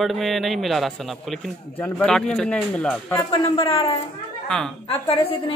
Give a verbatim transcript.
में नहीं मिला राशन आपको, लेकिन जनवरी में नहीं मिला। आपका नंबर आ रहा है। हाँ, आपका रसीद नहीं